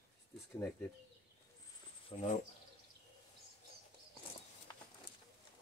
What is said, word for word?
It's disconnected. So now